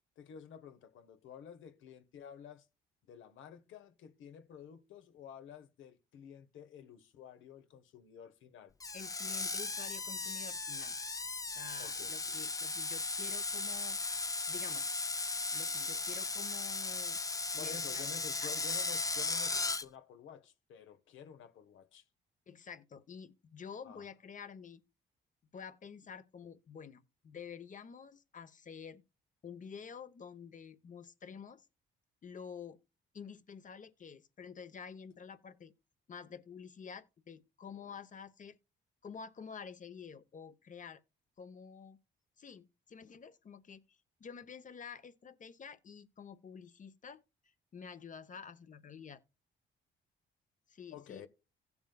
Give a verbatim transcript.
Te quiero hacer una pregunta. Cuando tú hablas de cliente, ¿hablas de la marca que tiene productos o hablas del cliente, el usuario, el consumidor final? El cliente, usuario, consumidor final. O sea, Ok, lo que, lo que yo quiero como, digamos, lo que yo quiero como por ejemplo, yo, mensaje. neces- yo, yo no, ne- yo no necesito un Apple Watch, pero quiero un Apple Watch. Exacto. Y yo voy a Ah, crearme, voy a pensar como, bueno, deberíamos hacer un video donde mostremos lo indispensable que es. Pero entonces ya ahí entra la parte más de publicidad de cómo vas a hacer, cómo acomodar ese video o crear, cómo, sí, ¿sí me entiendes? Como que yo me pienso en la estrategia y como publicista me ayudas a hacer la realidad. Sí, ok. sí.